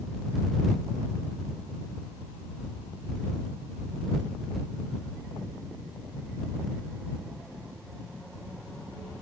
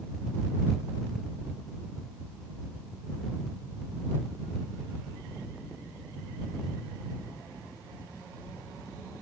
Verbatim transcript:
(no speech)